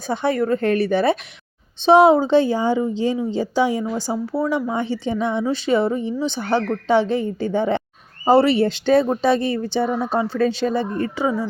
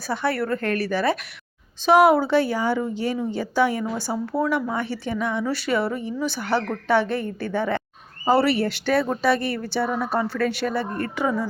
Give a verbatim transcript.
ಸಹ ಇವರು ಹೇಳಿದ್ದಾರೆ. ಸೊ ಆ ಹುಡುಗ ಯಾರು ಏನು ಎತ್ತ ಎನ್ನುವ ಸಂಪೂರ್ಣ ಮಾಹಿತಿಯನ್ನು ಅನುಶ್ರೀ ಅವರು ಇನ್ನೂ ಸಹ ಗುಟ್ಟಾಗೆ ಇಟ್ಟಿದ್ದಾರೆ. ಅವರು ಎಷ್ಟೇ ಗುಟ್ಟಾಗಿ ಈ ವಿಚಾರನ ಕಾನ್ಫಿಡೆನ್ಷಿಯಲ್ ಆಗಿ ಇಟ್ರು